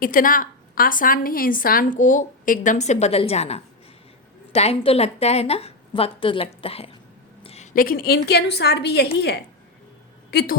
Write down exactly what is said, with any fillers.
इतना आसान नहीं है इंसान को एकदम से बदल जाना, टाइम तो लगता है ना, वक्त तो लगता है। लेकिन इनके अनुसार भी यही है कि